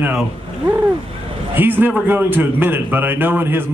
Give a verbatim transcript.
You know, he's never going to admit it, but I know in his